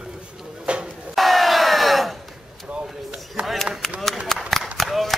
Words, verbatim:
Bravo beyler.